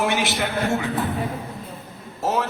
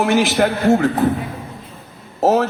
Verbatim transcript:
o Ministério Público, onde